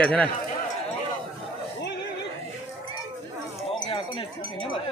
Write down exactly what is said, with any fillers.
আছে না